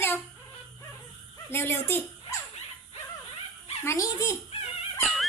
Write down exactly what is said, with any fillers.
เร็วเร็วเร็วติมานี่ที่